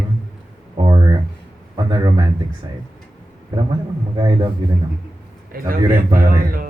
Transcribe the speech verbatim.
or on the romantic side? Pero mo naman, mag-I love you rin ako. Love you rin, pare.